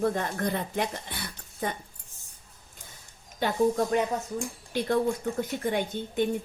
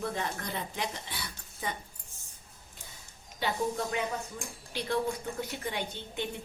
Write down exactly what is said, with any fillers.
बघा घरातल्या टाकाऊ कपड्यापासून टिकाऊ वस्तू कशी करायची ते मी